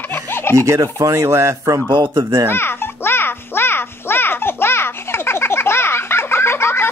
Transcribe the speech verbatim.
You get a funny laugh from both of them. Laugh, laugh, laugh, laugh, laugh, laugh.